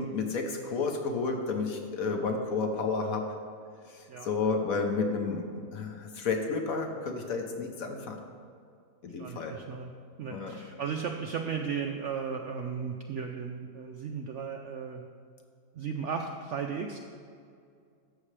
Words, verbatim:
mit sechs Cores geholt, damit ich äh, One-Core-Power habe. Ja. So, weil mit einem Threadripper könnte ich da jetzt nichts anfangen. In dem Fall. Nicht, ne? Nee. Ja. Also ich habe ich hab mir den, äh, ähm, hier, den äh, sieben acht drei D X